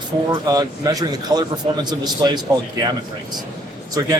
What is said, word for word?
for uh, measuring the color performance of displays called gamut rings. So again,